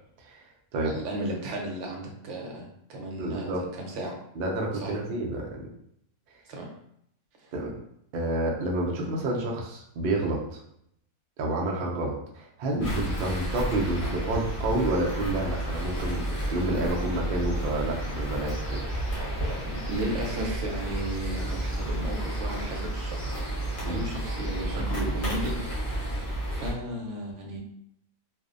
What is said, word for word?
طيب. لأن الامتحان اللي عندك آه، كمان آه، بالظبط. كام ساعة. لا ده انا كنت صح. ناسيه ده يعني. تمام. تمام. آه لما بتشوف مثلا شخص بيغلط او عمل حاجه غلط، هل بتنتقد انتقاد قوي ولا تقول لا لا انا ممكن في يوم من الايام اكون مكانه فلا بلاش كده؟ للأسف يعني على حسب الموقف وعلى حسب الشخص. لو مم. شخص شكله بيحبني فأنا يعني